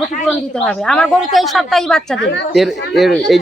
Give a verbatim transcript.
ক্ষতিপূরণ দিতে হবে। আমার গরু তো এই সপ্তাহে বাচ্চা দেবে। এর এর